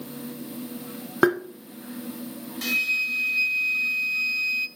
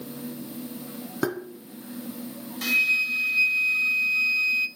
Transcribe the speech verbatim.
(no speech)